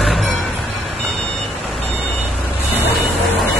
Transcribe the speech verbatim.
(no speech)